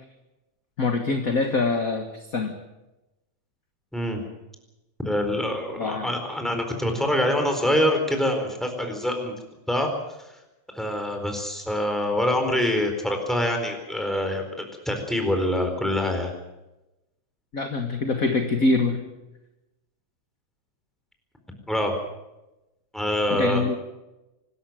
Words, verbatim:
مرتين ثلاثة في السنة. امم ال- ف- انا انا كنت بتفرج عليه وانا صغير كده، مش عارف اجزاء متقطعه. آه بس آه ولا عمري اتفرجتها يعني آه بالترتيب ولا كلها يعني. لا ده انت كده فايتك كتير بقى. اه. آه، يعني